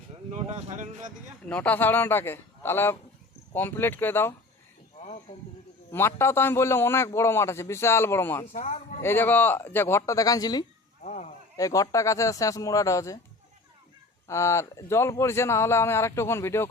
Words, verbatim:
নটা সাড়ে নটার দিকে নটা সাড়ে নটাকে তাহলে কমপ্লিট করে দাও। মাঠটাও তো আমি বললাম অনেক বড় মাঠ আছে, বিশাল বড় মাঠ। এই জায়গা যে ঘরটা দেখাচ্ছিলি এই ঘরটার কাছে শেষ মোড়াটা আছে। আর জল পড়ছে না হলে আমি আরেকটুক্ষণ ভিডিও